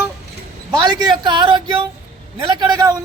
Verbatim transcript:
బాలిక యొక్క ఆరోగ్యం నిలకడగా ఉంది.